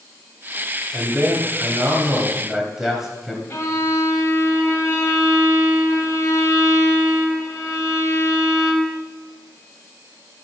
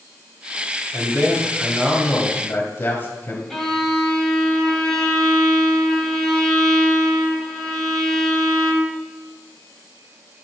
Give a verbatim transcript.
And then I now know that death can